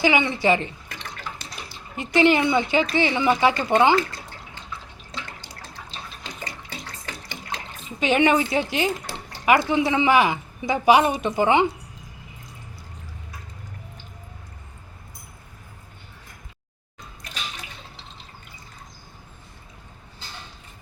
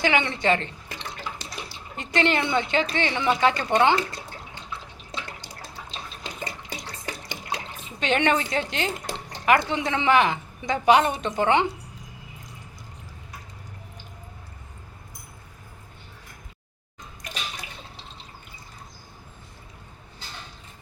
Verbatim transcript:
சிலங்கனி சாறு இத்தனையும் நம்ம சேர்த்து நம்ம காய்ச்ச போகிறோம். இப்போ எண்ணெய் ஊற்றியாச்சு. அடுத்து வந்து நம்ம இந்த பாலை ஊற்ற போகிறோம்.